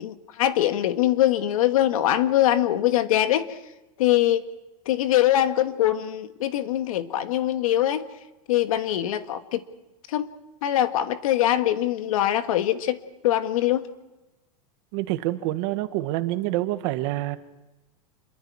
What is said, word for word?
hai tiếng để mình vừa nghỉ ngơi vừa nấu ăn vừa ăn uống vừa dọn dẹp ấy, thì thì cái việc làm cơm cuốn vì thì mình thấy quá nhiều nguyên liệu ấy, thì bạn nghĩ là có kịp không, hay là quá mất thời gian để mình loại ra khỏi danh sách đồ ăn của mình luôn? Mình thấy cơm cuốn nó nó cũng làm nhanh, chứ đâu có phải là